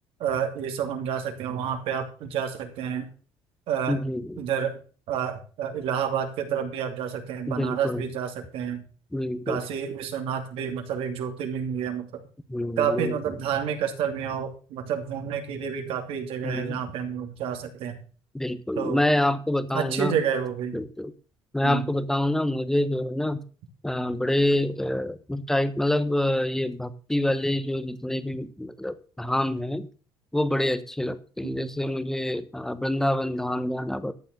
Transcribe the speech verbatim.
अ, ये सब हम जा सकते हैं, वहाँ पे आप जा सकते हैं। अ, जी। इधर अ, अ, इलाहाबाद के तरफ भी आप जा सकते हैं, बनारस बिल्कुल। भी जा सकते हैं। बिल्कुल। काशी विश्वनाथ भी मतलब एक ज्योतिर्लिंग भी है, मतलब काफी मतलब हम्म। धार्मिक स्थल में हो, मतलब घूमने के लिए भी काफी जगह है जहाँ हम्म। पे हम लोग जा सकते हैं। बिल्कुल। तो मैं आपको बताऊं अच्छी ना। जगह है वो भी। बिल्कुल। मैं हम्म। आपको बताऊं ना, मुझे जो है ना अ, बड़े अ, टाइप मतलब अ, ये भक्ति वाले जो जितने भी मतलब धाम हैं वो बड़े अच्छे लगते हैं। जैसे मुझे अ, वृंदावन धाम जाना